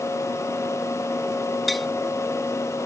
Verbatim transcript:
(no speech)